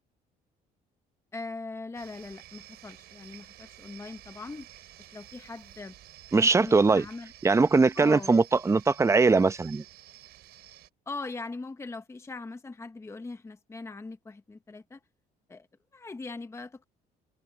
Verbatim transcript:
آآ لا، لا، لا، لأ، ما حصلش، يعني ما حصلش online طبعًا، بس لو في حد مش شرط مثلًا online، عمل يعني ممكن نتكلّم في آه. مط نطاق العيلة مثلًا يعني. آه، يعني ممكن لو في إشاعة مثلًا حد بيقول لي إحنا سمعنا عنِّك واحد، اتنين، تلاتة آآ عادي يعني باتق